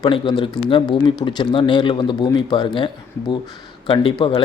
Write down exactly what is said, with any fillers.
விற்பனைக்கு வந்திருக்குங்க. பூமி பிடிச்சிருந்தா நேரில் வந்து பூமி பாருங்கள். பூ கண்டிப்பாக விலை